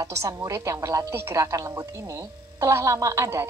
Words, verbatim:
Ratusan murid yang berlatih gerakan lembut ini telah lama ada